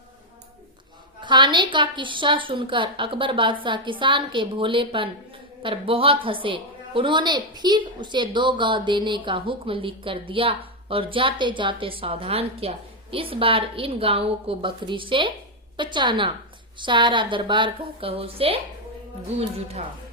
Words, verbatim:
खाने का किस्सा सुनकर अकबर बादशाह किसान के भोलेपन पर बहुत हंसे। उन्होंने फिर उसे दो गांव देने का हुक्म लिख कर दिया और जाते जाते सावधान किया, इस बार इन गांवों को बकरी से बचाना। सारा दरबार का कहो से गूंज उठा।